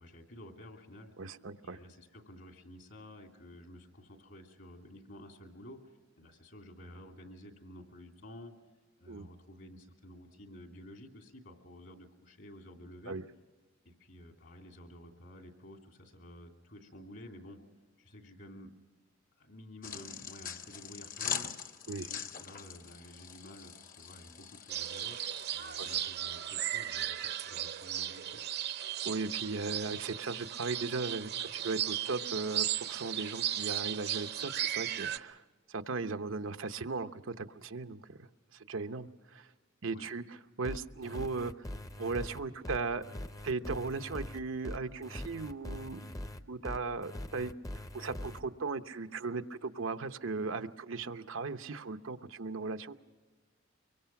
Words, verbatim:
Ouais, j'avais plus de repères au final Ouais, c'est vrai que et ouais. là, c'est sûr quand j'aurai fini ça et que je me s concentrerai sur, heu, uniquement un seul boulot et bah, c'est sûr que je devrais réorganiser tout mon emploi du temps, heu, Mmh. retrouver une certaine routine, heu, biologique aussi par rapport aux heures de coucher, aux heures de Ah lever oui. et puis, heu, pareil les heures de repas, les pauses, tout ça, ça va tout être chamboulé mais bon, je sais que je suis quand même un minimum, un ouais, un peu débrouillard quand même. C'est Oui. juste que là, heu, bah, j'ai du mal parce que voilà, j'ai beaucoup de choses à gérer et une fois que j'aurai fait ça, je je pense que je vais retrouver mon rythme. Oui et puis, heu, avec cette charge de travail déjà, heu, toi tu dois être au top, heu, pourcent des gens qui arrivent à gérer tout ça, parce que c'est vrai que certains ils abandonnent facilement alors que toi tu as continué donc heu, c'est déjà énorme et Ouais. tu ouais c niveau, heu, relation et tout, tu as tu es tu es en relation avec u avec une fille ou ou tu as tu as ou ça prend trop de temps et tu tu veux mettre plutôt pour après? Parce qu'avec toutes les charges de travail aussi, il faut le temps quand tu mets une relation.